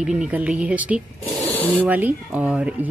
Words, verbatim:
भी निकल रही है स्टिक न्यू वाली। और